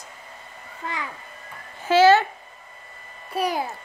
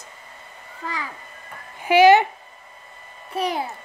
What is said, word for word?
Five. Here. Here.